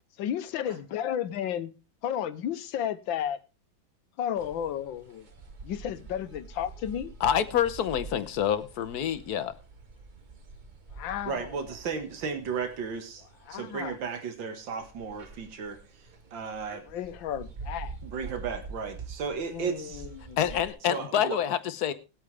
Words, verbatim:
So you said it's better than. Hold on. You said that. Hold on. Hold on. Hold on. Hold on. You said it's better than Talk to Me. I personally think so. For me, yeah. Wow. Right. Well, the same same directors. Wow. So Bring Her Back is their sophomore feature. Uh, bring Her Back. Bring Her Back. Right. So it, it's. And and, and so, by the way, I have to say,